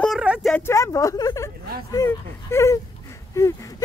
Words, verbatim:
burro, se travel.